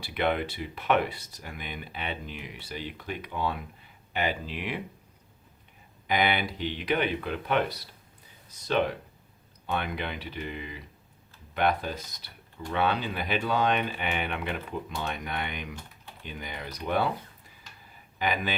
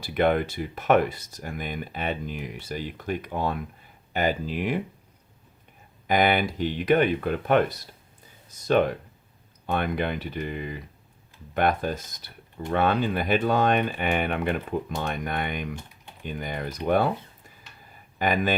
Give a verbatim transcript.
to go to posts and then add new. So you click on add new, and here you go, you've got a post. So I'm going to do Bathurst Run in the headline, and I'm going to put my name in there as well. And then